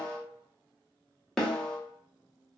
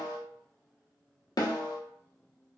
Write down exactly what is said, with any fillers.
(no speech)